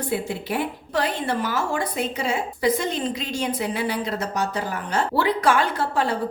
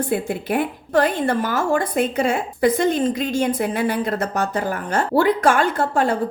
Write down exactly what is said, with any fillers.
சேர்த்திருக்கேன். இப்போ இந்த மாவோட சேர்க்கிற ஸ்பெஷல் இன்கிரீடியன்ஸ் என்னென்னங்கிறத பார்த்துடலாங்க. ஒரு கால் கப் அளவுக்கு